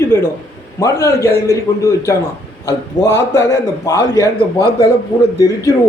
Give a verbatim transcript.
போயிடும். மறுநாளைக்கு அதே மாதிரி கொண்டு வச்சானா அது பார்த்தாலே அந்த பால் ஏங்க பார்த்தாலே பூரா தெரிச்சிடும்.